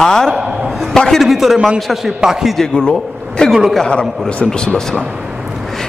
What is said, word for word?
আর পাখির ভিতরে মাংসাশী পাখি যেগুলো, এগুলোকে হারাম করেছেন রাসূলুল্লাহ সাল্লাল্লাহু আলাইহি ওয়াসাল্লাম।